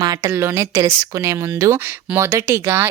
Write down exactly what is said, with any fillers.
మాటల్లోనే తెలుసుకునే ముందు మొదటిగా